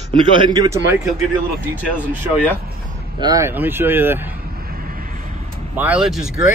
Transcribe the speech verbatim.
Let me go ahead and give it to Mike. He'll give you a little details and show you. All right, let me show you the mileage is great.